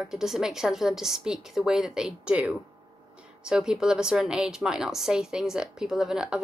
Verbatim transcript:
Does it make sense for them to speak the way that they do? So people of a certain age might not say things that people of, an, of